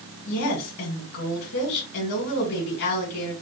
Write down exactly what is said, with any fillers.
Yes, and the goldfish and the little baby alligator.